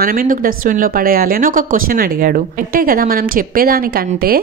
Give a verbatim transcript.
మనం ఎందుకు డస్ట్బిన్లో పడేయాలి అని ఒక క్వశ్చన్ అడిగాడు. కరెక్టే కదా, మనం చెప్పేదానికంటే